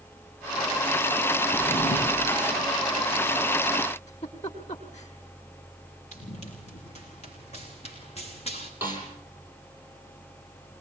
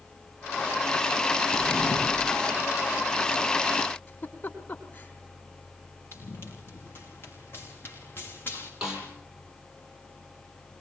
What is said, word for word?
(no speech)